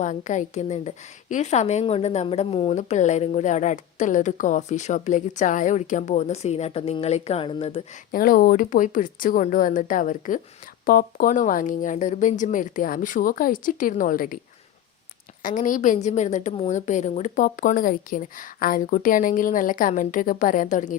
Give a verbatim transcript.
വാങ്ങി കഴിക്കുന്നുണ്ട്. ഈ സമയം കൊണ്ട് നമ്മുടെ മൂന്ന് പിള്ളേരും കൂടി അവിടെ അടുത്തുള്ളൊരു കോഫി ഷോപ്പിലേക്ക് ചായ കുടിക്കാൻ പോകുന്ന സീനാട്ടോ നിങ്ങളീ കാണുന്നത്. ഞങ്ങൾ ഓടിപ്പോയി പിടിച്ചു കൊണ്ടുവന്നിട്ട് അവർക്ക് പോപ്കോൺ വാങ്ങിങ്ങാണ്ട് ഒരു ബെഞ്ചും എടുത്തി. Ami shoe കഴിച്ചിട്ടിരുന്നു already. അങ്ങനെ ഈ ബെഞ്ചും ഇരുന്നിട്ട് മൂന്ന് പേരും കൂടി പോപ്കോൺ കഴിക്കുകയാണ്. ആമിക്കുട്ടിയാണെങ്കിൽ നല്ല കമൻട്രി ഒക്കെ പറയാൻ തുടങ്ങി.